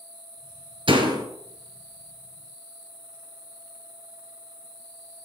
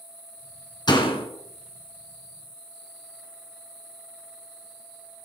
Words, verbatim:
(no speech)